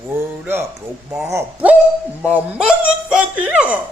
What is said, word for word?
Word up, broke my heart. Broke my motherfucking heart.